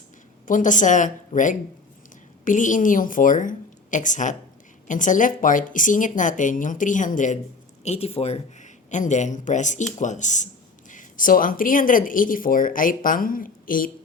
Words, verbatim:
Punta sa reg, piliin niyo yung four, x hat, and sa left part, isingit natin yung three hundred eighty-four, and then press equals. So, ang three hundred eighty-four ay pang eight